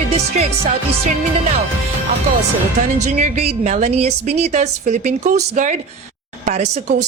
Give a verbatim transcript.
District, Southeastern Mindanao. Ako, si Lieutenant Junior Grade Melanie S. Benitas, Philippine Coast Guard, para sa Coast